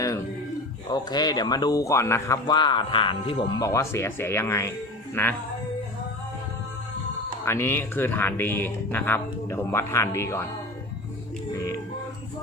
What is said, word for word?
โอเคเดี๋ยวมาดูก่อนนะครับว่าฐานที่ผมบอกว่าเสียเสียยังไงนะอันนี้คือฐานดีนะครับเดี๋ยวผมวัดฐานดีก่อนนี่